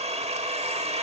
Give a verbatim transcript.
(no speech)